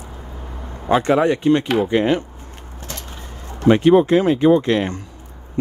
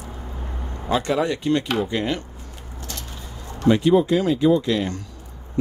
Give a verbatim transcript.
Ah, caray, aquí me equivoqué, ¿eh? Me equivoqué, me equivoqué.